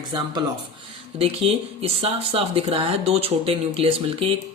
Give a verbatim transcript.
example of, देखिए ये साफ साफ दिख रहा है दो छोटे न्यूक्लियस मिलके एक